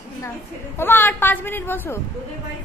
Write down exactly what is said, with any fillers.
না ওমা আর পাঁচ মিনিট বসো।